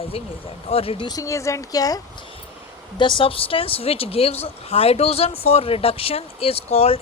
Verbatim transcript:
Agent. और reducing agent क्या है? The substance which gives hydrogen for reduction is called